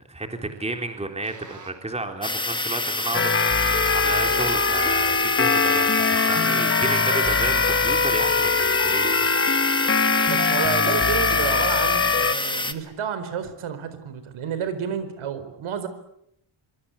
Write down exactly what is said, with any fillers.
في حتة الجيمنج وإن هي تبقى مركزة على الألعاب وفي نفس الوقت إن أنا أقدر أعمل عليها شغل، فأكيد دي هتبقى جامدة. بس هل الجيمنج ده بيبقى زي الكمبيوتر يعني ولا بيبقى إيه؟ بص، هو لعب الجيمنج بيبقى عباره عن، مش طبعا مش هيوصل لمرحله الكمبيوتر، لان لعب الجيمنج او معظم